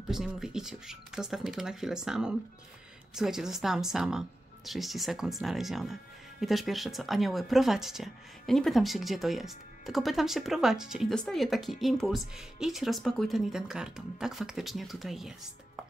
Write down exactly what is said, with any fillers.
Później mówi, idź już, zostaw mnie tu na chwilę samą. Słuchajcie, zostałam sama. trzydzieści sekund znalezione. I też pierwsze co, anioły, prowadźcie. Ja nie pytam się, gdzie to jest, tylko pytam się, prowadźcie. I dostaję taki impuls, idź, rozpakuj ten i ten karton. Tak faktycznie tutaj jest.